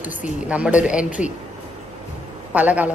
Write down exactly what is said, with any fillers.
to see നമ്മുടെ ഒരു entry പല കളർ